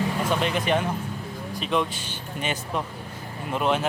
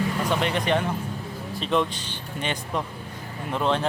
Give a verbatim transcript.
Masabay kasi ano, si Coach Nesto. Nuruan niya